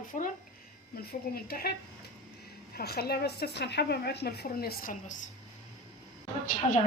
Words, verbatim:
الفرن من فوق ومن تحت. هخليها بس تسخن حبه مع ما الفرن يسخن. بس ما حاجه